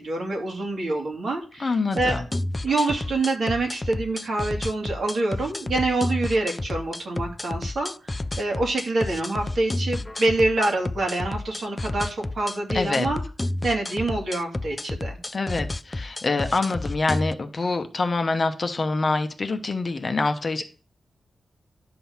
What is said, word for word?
gidiyorum ve uzun bir yolum var. Anladım. Ve yol üstünde denemek istediğim bir kahveci olunca alıyorum. Gene yolda yürüyerek içiyorum oturmaktansa. E, o şekilde deniyorum. Hafta içi belirli aralıklarla, yani hafta sonu kadar çok fazla değil evet. ama denediğim oluyor hafta içi de. Evet. Ee, anladım. Yani bu tamamen hafta sonuna ait bir rutin değil. Hani hafta içi